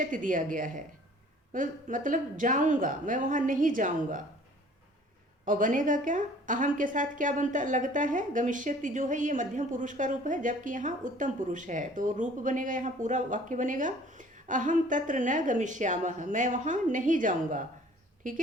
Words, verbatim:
दिया गया है, मतलब जाऊंगा, मैं वहाँ नहीं जाऊंगा। और बनेगा क्या, अहम के साथ क्या बनता लगता है, गमिष्यति जो है ये मध्यम पुरुष का रूप है, जबकि यहाँ उत्तम पुरुष है। तो रूप बनेगा, यहाँ पूरा वाक्य बनेगा, अहम तत्र न गमिष्यामः, मैं वहाँ नहीं जाऊंगा। ठीक है।